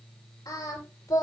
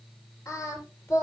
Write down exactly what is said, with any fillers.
Apple